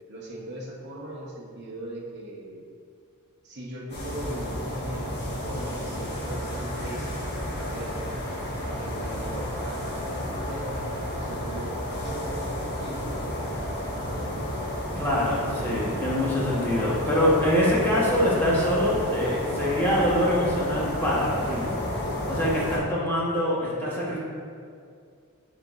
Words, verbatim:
Lo siento de esa forma en el sentido de que si yo tengo una persona física cerca o pareja, Claro, sí, tiene mucho sentido. Pero en ese caso, de estar solo eh, sería dolor emocional para ti. O sea, que estás tomando, estás sacrificando